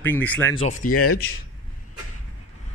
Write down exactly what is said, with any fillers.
Bring this lens off the edge.